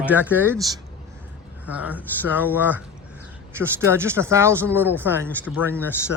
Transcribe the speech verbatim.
decades. Uh, so uh, just uh, just a thousand little things to bring this uh,